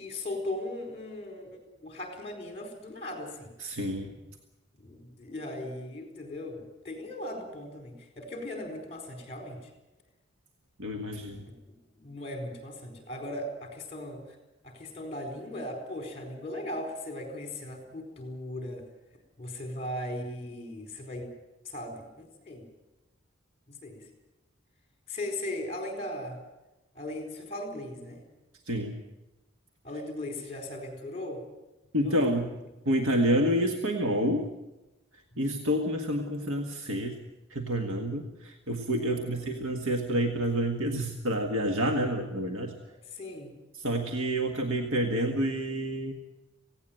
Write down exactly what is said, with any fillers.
e soltou um, um, um Rachmaninoff do nada, assim. Sim. E aí, entendeu? Tem um lado bom também. É porque o piano é muito maçante, realmente. Eu imagino. Não é muito maçante. Agora, a questão, a questão da língua, poxa, a língua é legal, você vai conhecendo a cultura, você vai, você vai, sabe? Não sei, não sei. Você, você, além da, além, você fala inglês, né? Sim. Além do inglês, você já se aventurou em outro? Então, com italiano e espanhol, e estou começando com francês, retornando. Eu fui, eu comecei francês para ir para as Olimpíadas, para viajar, né, na na verdade. Sim. Só que eu acabei perdendo e